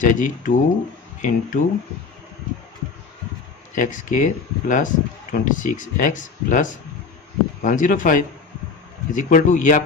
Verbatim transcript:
अच्छा जी two into x square plus twenty six x plus one zero five is equal to, ये